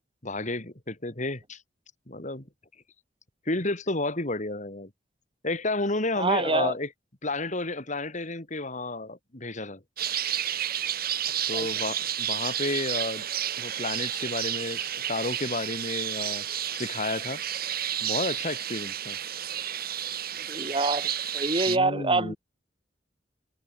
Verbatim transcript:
भागे फिरते थे मतलब। फील्ड ट्रिप्स तो बहुत ही बढ़िया है यार। एक टाइम उन्होंने हमें हाँ यार। अ, एक प्लानिटोरियम प्लानिटेरियम के वहाँ भेजा था। तो वहाँ वहाँ पे अ, वो प्लैनेट्स के बारे में, तारों के बारे में अ, सिखाया था। बहुत अच्छा एक्सपीरियंस था। यार सही है यार। हम्म। अब